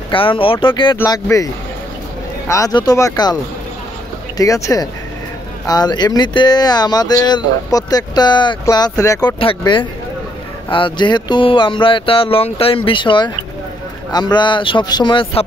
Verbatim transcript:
কারণ অটোকেড লাগবেই আজ অথবা কাল, ঠিক আছে। আর এমনিতে আমাদের প্রত্যেকটা ক্লাস রেকর্ড থাকবে, আর যেহেতু আমরা এটা লং টাইম বিষয়, আমরা সব সময়